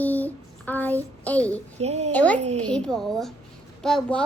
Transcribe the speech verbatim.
E I E. Yay. It was people, but what